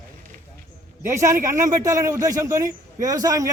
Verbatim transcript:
దేశానికి అన్నం పెట్టాలనే ఉద్దేశంతో వ్యవసాయం